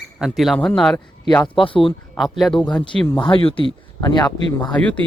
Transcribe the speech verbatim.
आणि तिला म्हणणार की आजपासून आपल्या दोघांची महायुती आणि आपली महायुती